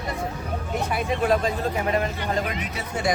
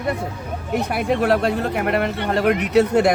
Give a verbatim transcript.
ঠিক আছে, এই সাইডের গোলাপ গাছগুলো ক্যামেরাম্যানকে ভালো করে ডিটেলসে দেখ।